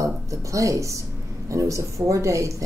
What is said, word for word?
of the place. And it was a four-day thing.